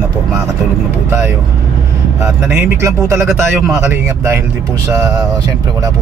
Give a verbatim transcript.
na po, makakatulog na po tayo. At nanahimik lang po talaga tayo mga kalingap dahil di po sa, siyempre wala po